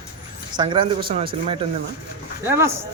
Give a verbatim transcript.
సంక్రాంతి కోసం cinema ఎట్టుందన్నా? Famous.